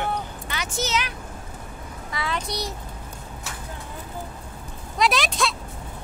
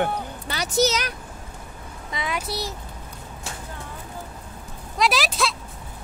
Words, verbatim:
Bà chi á? Bà chi? Qua đến thế.